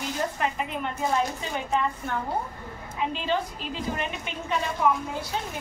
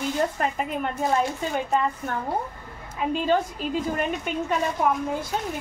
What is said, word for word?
Videos పెట్టక ఈ మధ్య లైవ్స్ పెట్టేస్తున్నాము. అండ్ ఈరోజు ఇది చూడండి పింక్ కలర్ కాంబినేషన్